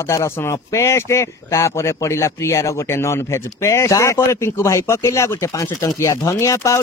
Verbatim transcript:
अदा रसुण पेस्ट तापर पड़िला प्रिया रो गोटे नॉन वेज पेस्ट तापर पिंकू भाई पकेला गोटे पांच टंकिया धनिया पाउडर